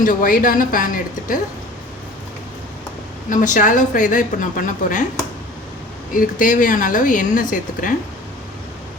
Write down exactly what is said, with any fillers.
கொஞ்சம் வைடான பேன் எடுத்துகிட்டு நம்ம ஷாலோ ஃப்ரை தான் இப்போ நான் பண்ண போகிறேன். இதுக்கு தேவையான அளவு எண்ணெய் சேர்த்துக்கிறேன்.